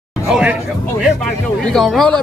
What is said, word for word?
Oh, oh everybody knows. We gonna roll up.